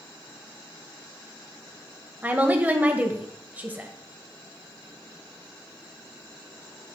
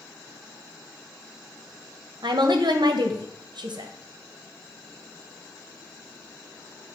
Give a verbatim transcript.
"I am only doing my duty," she said.